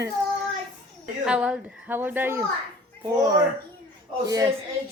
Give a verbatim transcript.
How old? How old are you? Four. Oh, yes. Same age